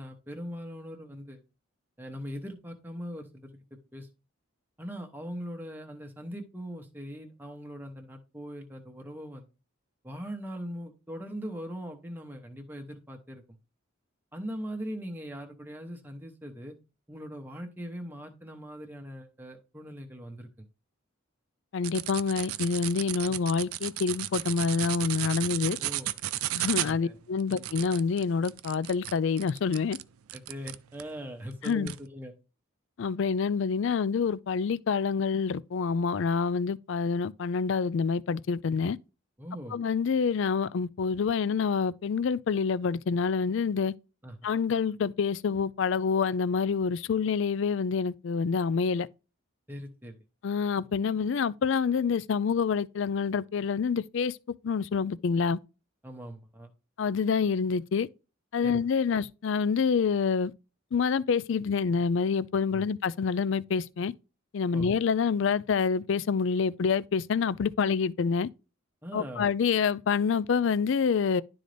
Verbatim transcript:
அ பெரும்பாலானோர் வந்து அ நம்ம எதிர்பார்க்காம ஒரு சிலர்கிட்ட பேசுவோம். ஆனா, அவங்களோட அந்த சந்திப்பும் சரி, அவங்களோட அந்த நட்போ, இல்ல அந்த உறவோ வந்து வாழ்நாள் மு தொடர்ந்து வரும் அப்படின்னு நம்ம கண்டிப்பா எதிர்பார்த்தே இருக்கோம். அந்த மாதிரி நீங்க யாரு கூடயாவது சந்திச்சது, உங்களோட வாழ்க்கையவே மாத்துன மாதிரியான அ சூழ்நிலைகள் வந்திருக்குங்க? கண்டிப்பாங்க. இது வந்து என்னோட வாழ்க்கையே திருப்பி போட்ட மாரி தான் ஒண்ணு நடந்தது. ஓ! அது சரிங்க. என்னன்னு பார்த்தீங்கன்னா வந்து, என்னோட காதல் கதை தான் சொல்லுவேன். அடே! ஆ சொல்லுங்க, சொல்லுங்க. அப்புறம் என்னன்னு பார்த்தீங்கன்னா வந்து, ஒரு பள்ளி காலங்கள் இருக்கும். ஆமா. நான் வந்து பதினொ பன்னிரண்டாவது இந்த மாரி படிச்சுக்கிட்டு இருந்தேன். ஓ! அப்ப வந்து நான் பொதுவா ஏன்னா நான் பெண்கள் பள்ளியில படிச்சனால வந்து, இந்த ஆஹா. ஆண்கள்ட்ட பேசவோ, பழகவோ அந்த மாரி ஒரு சூழ்நிலையவே வந்து எனக்கு வந்து அமையல. சரி, சரி. ஆ அப்ப என்ன பண்ணுது, அப்பலாம் வந்து இந்த சமூக வலைத்தளங்கள்ன்ற பேர்ல வந்து இந்த Facebookன்னு ஒண்ணு சொல்லுவோம் பார்த்தீங்களா? ஆமாமா. அதுதான் இருந்துச்சு. அது சரி, வந்து சரி. நான் ஸ் நான் வந்து சும்மா தான் பேசிக்கிட்டு இருந்தேன். இந்த மாரி எப்போதும் போல ம். இந்த பசங்கள்ட்ட இந்த மாரி பேசுவேன். சரி நம்ம ஓ! நேர்ல தான் நம்மளால த பேச முடியல. எப்படியாவது பேசலாம்னு அப்படி பழகிட்டு இருந்தேன். ஆ. அப்ப அப்படி பண்ணப்ப வந்து